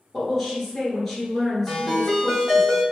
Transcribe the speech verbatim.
What will she say when she learns who is close to her?